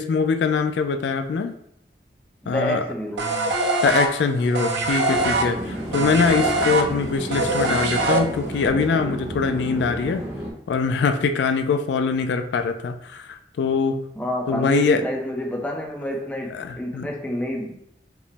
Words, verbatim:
इस मूवी का नाम क्या बताया आपने? The action hero. ठीक है ठीक है, तो मैं ना इसको अपनी विश लिस्ट में डाल देता हूँ, क्योंकि अभी ना मुझे थोड़ा नींद आ रही है और मैं आपकी कहानी को फॉलो नहीं कर पा रहा था। तो हाँ, तो कहानी वही की है। स्लाइड मुझे बताने में मैं इतना इंटरेस्टिंग नहीं